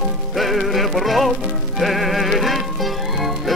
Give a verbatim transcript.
Серебром стелить